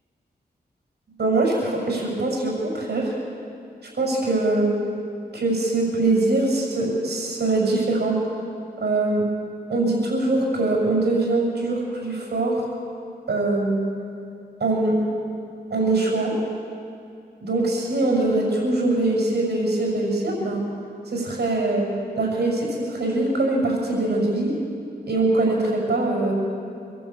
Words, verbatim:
Bah, moi, je, je pense le contraire. Je pense que, que ce plaisir se- serait différent. Euh, on dit toujours qu'on devient toujours plus fort euh, en, en échouant. Donc, si on devrait toujours réussir, réussir, réussir, ben, ce serait, la réussite, ce serait juste comme une partie de notre vie et on ne connaîtrait pas. euh,